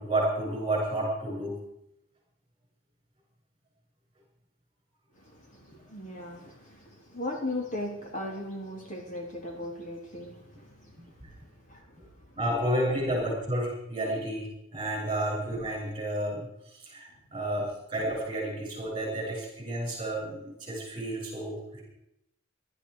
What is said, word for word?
what to do, what not to do. Yeah. What new tech are you most excited about lately? Uh, probably the virtual reality and the augment uh, uh, kind of reality, so that that experience um, just feels so